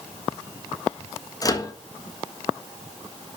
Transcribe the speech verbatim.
(no speech)